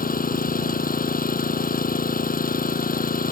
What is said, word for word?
(no speech)